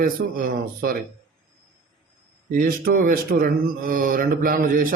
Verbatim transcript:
sorry east west రెండు రెండు ప్లాన్లు చేసి